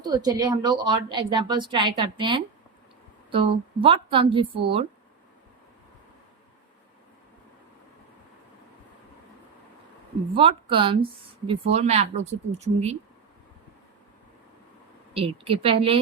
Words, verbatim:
तो चलिए हम लोग और एग्जांपल्स ट्राई करते हैं। तो what comes before what comes before मैं आप लोग से पूछूंगी एट के पहले